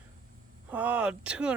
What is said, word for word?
啊，特